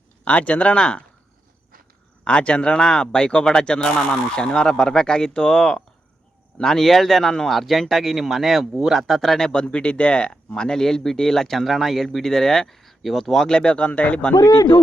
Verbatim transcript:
ಆ ಚಂದ್ರಣ್ಣ ಆ ಚಂದ್ರಣ್ಣ ಬೈಕೋಬೇಡ ಚಂದ್ರಣ್ಣ, ನಾನು ಶನಿವಾರ ಬರಬೇಕಾಗಿತ್ತು. ನಾನು ಹೇಳ್ದೆ, ನಾನು ಅರ್ಜೆಂಟಾಗಿ ನಿಮ್ಮ ಮನೆ ಊರ ಹತ್ತತ್ರನೇ ಬಂದುಬಿಟ್ಟಿದ್ದೆ. ಮನೇಲಿ ಹೇಳ್ಬಿಟ್ಟು ಇಲ್ಲ ಚಂದ್ರಣ್ಣ ಹೇಳ್ಬಿಟ್ಟಿದ್ದಾರೆ ಇವತ್ತು ಹೋಗ್ಲೇಬೇಕಂತ ಹೇಳಿ ಬಂದುಬಿಟ್ಟಿದ್ದು.